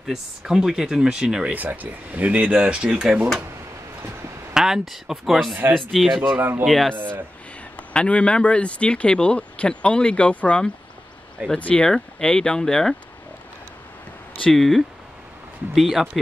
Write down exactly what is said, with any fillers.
this complicated machinery. Exactly. And you need a steel cable. And of course the steel cable and one, yes. Uh, and remember, the steel cable can only go from, let's see here, A down there, to B up here.